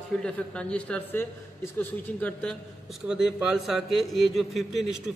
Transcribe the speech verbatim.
Field effect transistor से इसको switching करते हैं। उसके बाद ये पाल्स आके ये जो फिफ्टीन इस टू